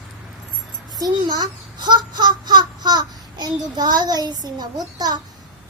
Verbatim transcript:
ಸಿಂಹ ಹ ಹ ಹ ಹ ಎಂದು ಗಾಗರಿಸಿ ನಗುತ್ತಾ